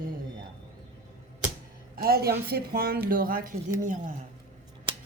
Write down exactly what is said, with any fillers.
Allez, on fait prendre l'oracle des miroirs.